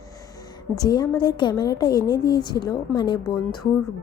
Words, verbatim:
যে আমাদের ক্যামেরাটা এনে দিয়েছিল মানে বন্ধুর